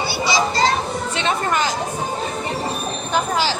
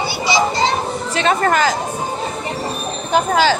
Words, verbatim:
Take off your hat. Take off your hat.